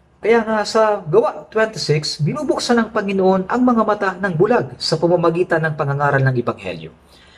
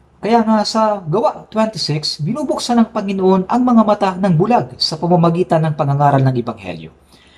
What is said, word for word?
Kaya nga sa Gawa twenty-six, binubuksan ng Panginoon ang mga mata ng bulag sa pamamagitan ng pangangaral ng Ebanghelyo.